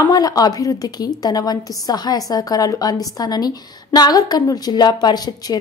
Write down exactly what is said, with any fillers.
గ్రామాల అభివృద్ధికి తన వంతు సహాయ సహకారాలు అందిస్తానని నాగర్ కర్నూలు జిల్లా పరిషత్ చైర్మన్